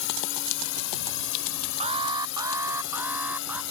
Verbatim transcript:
(no speech)